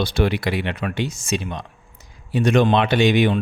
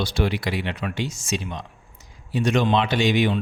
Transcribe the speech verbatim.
Story కలిగినటువంటి cinema. ఇందులో మాటలేవి